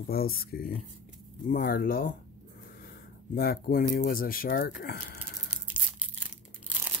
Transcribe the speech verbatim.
Pavelski, Marlowe, back when he was a Shark.